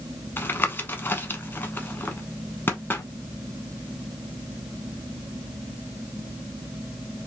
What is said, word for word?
(no speech)